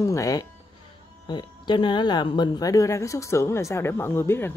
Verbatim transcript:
nghệ. Cho nên là mình phải đưa ra cái xuất xưởng là sao để mọi người biết rằng